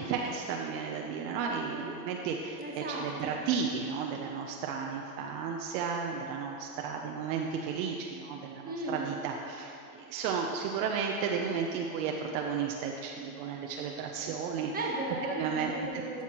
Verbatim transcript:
festa, mi viene da dire, no? I momenti eh, celebrativi, no? Della nostra infanzia, della nostra, dei momenti felici, no? Della nostra Mh. vita. Sono sicuramente dei momenti in cui è protagonista il cibo, nelle celebrazioni, È vero, effettivamente.